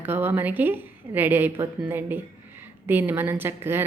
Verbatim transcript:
కోవా మనకి రెడీ అయిపోతుందండి. దీన్ని మనం చక్కగా